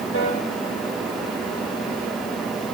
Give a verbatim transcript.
(no speech)